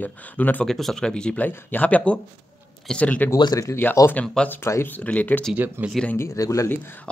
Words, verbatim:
Do not forget to subscribe easy apply. यहाँ पे आपको इससे रिलेटेड गूगल से रिलेटेड या ऑफ कैंपस ट्राइब्स रिलेटेड चीज़ें मिलती रहेंगी रेगुलरली।